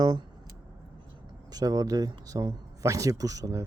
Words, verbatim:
No, przewody są fajnie puszczone.